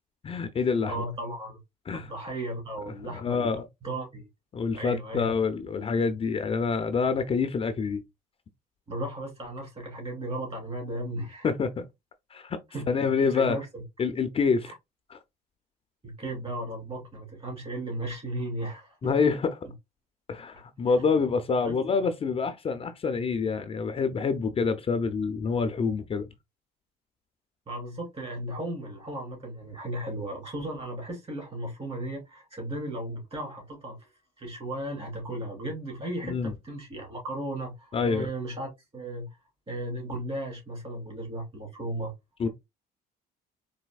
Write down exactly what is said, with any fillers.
عيد اه اللحمة. طبعا، الضحية بقى واللحمة اه، الضاني. ايوه والفتة ايوه. وال- والحاجات دي، يعني انا ده انا كيف الاكل دي. بالراحة بس على نفسك، الحاجات دي غلط على المعدة يا ابني. بس هنعمل ايه امسك بقى؟ نفسك. ال الكيف. الكيف بقى ولا البطن، ما تفهمش ايه اللي ماشي مين يعني. ايوه. الموضوع بيبقى صعب بس والله، بس بيبقى احسن احسن عيد يعني. انا بحب بحبه كده بسبب ان هو لحوم وكده. بقى بالظبط يعني، اللحوم اللحوم عامة يعني حاجة حلوة، خصوصا أنا بحس اللحمة المفرومة دي، صدقني لو جبتها وحطيتها في شوال هتاكلها بجد في أي حتة امم. بتمشي يعني، مكرونة، ايوه. آه، مش عارف، آه، آه، جلاش مثلا، جلاش بلحمة مفرومة.